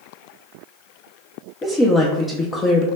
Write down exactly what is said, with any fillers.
Is he likely to be cleared